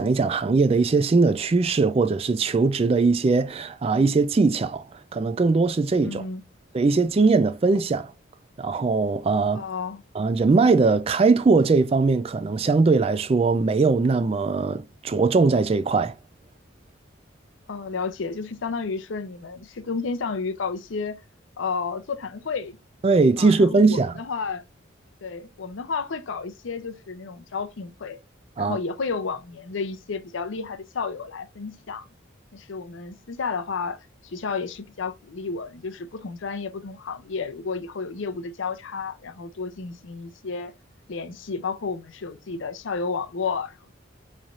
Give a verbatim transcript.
讲一讲行业的一些新的趋势，或者是求职的一些啊、呃、一些技巧，可能更多是这种的一些经验的分享，然后呃。哦呃，人脉的开拓这一方面，可能相对来说没有那么着重在这一块。哦，了解，就是相当于是你们是更偏向于搞一些呃座谈会，对，技术分享。我们的话，对我们的话会搞一些就是那种招聘会，然后也会有往年的一些比较厉害的校友来分享。但是我们私下的话，学校也是比较鼓励我们，就是不同专业、不同行业，如果以后有业务的交叉，然后多进行一些联系，包括我们是有自己的校友网络，